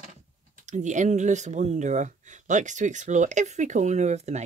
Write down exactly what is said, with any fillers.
The Endless Wanderer likes to explore every corner of the maze.